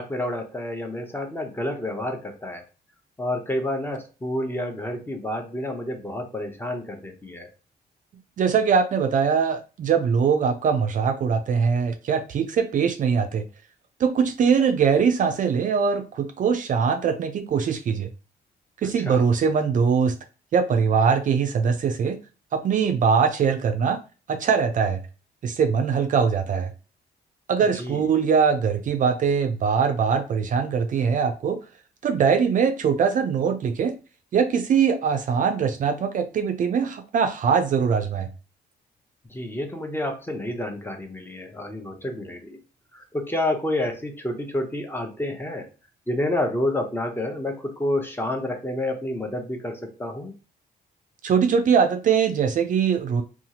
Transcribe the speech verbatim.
मेरा उड़ाता है या मेरे साथ ना गलत व्यवहार करता है। और कई बार ना स्कूल या घर की बात भी ना मुझे बहुत परेशान कर देती है। जैसा कि आपने बताया, जब लोग आपका मज़ाक उड़ाते हैं या ठीक से पेश नहीं आते, तो कुछ देर गहरी साँसें लें और खुद को शांत रखने की कोशिश कीजिए। किसी अच्छा। भरोसेमंद दोस्त या परिवार के ही सदस्य से अपनी बात शेयर करना अच्छा रहता है। इससे मन हल्का हो जाता है। अगर जी। स्कूल या घर की बातें बार-बार परेशान करती हैं आपको, तो डायरी में छोटा-सा नोट लिखें या किसी आसान रचनात्मक एक्टिविटी में अपना हाथ ज़रूर आज़माएँ। जी, ये तो मुझे आपसे नई जानकारी मिली है और ये रोचक भी लग रही है। तो क्या कोई ऐसी छोटी-छोटी आदतें हैं जिन्हें ना रोज़ अपनाकर मैं खुद को शांत रखने में अपनी मदद भी कर सकता हूँ? छोटी-छोटी आदतें जैसे कि रो